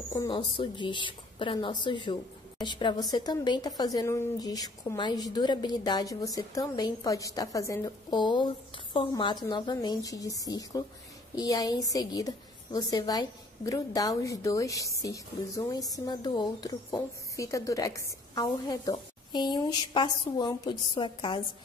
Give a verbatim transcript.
o nosso disco para nosso jogo. Mas para você também estar tá fazendo um disco com mais durabilidade, você também pode estar fazendo outro formato novamente de círculo. E aí em seguida você vai grudar os dois círculos, um em cima do outro, com fita durex ao redor. Em um espaço amplo de sua casa,